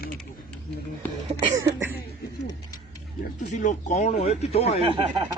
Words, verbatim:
ਯਾਰ ਤੁਸੀਂ ਲੋਕ ਕੌਣ ਹੋਏ, ਕਿੱਥੋਂ ਆਏ ਹੋ?